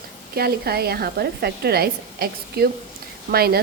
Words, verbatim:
क्या लिखा है यहाँ पर, फैक्टराइज एक्स क्यूब माइनस